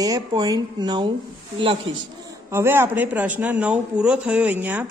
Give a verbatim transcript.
બે પોઈન્ટ નવ લખીશ. હવે આપણે પ્રશ્ન નવ પૂરો થયો અહીંયા.